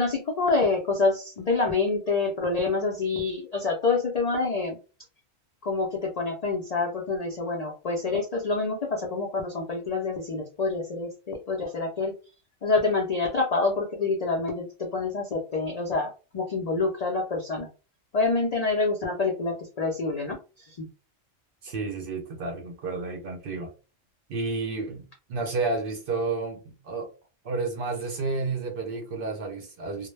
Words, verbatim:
así como de cosas de la mente, problemas así, o sea, todo este tema de como que te pone a pensar porque uno dice, bueno, puede ser esto, es lo mismo que pasa como cuando son películas de asesinos, podría ser este, podría ser aquel, o sea, te mantiene atrapado porque literalmente tú te pones a hacerte, o sea, como que involucra a la persona. Obviamente a nadie le gusta una película que es predecible, ¿no? Sí, sí, sí, total, concuerdo ahí contigo. Y no sé, ¿has visto o, o eres más de series, de películas, o has has visto